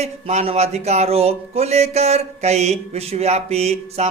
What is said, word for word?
मानवाधिकारों को लेकर कई विश्वव्यापी